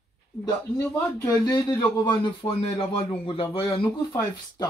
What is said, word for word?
Ni va byeleni loko va ni fonela valungu lavaya ni ku five star.